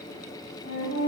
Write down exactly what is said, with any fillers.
(no speech)